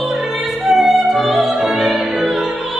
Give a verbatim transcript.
(no speech)